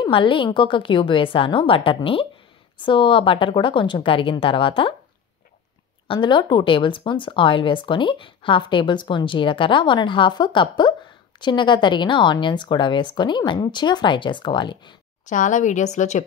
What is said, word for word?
మళ్ళీ ఇంకొక క్యూబ్ వేసాను బటర్ని. సో ఆ బటర్ కూడా కొంచెం కరిగిన తర్వాత అందులో టూ టేబుల్ స్పూన్స్ ఆయిల్ వేసుకొని హాఫ్ టేబుల్ స్పూన్ జీలకర్ర, వన్ అండ్ హాఫ్ కప్ చిన్నగా తరిగిన ఆనియన్స్ కూడా వేసుకొని మంచిగా ఫ్రై చేసుకోవాలి. చాలా వీడియోస్లో చెప్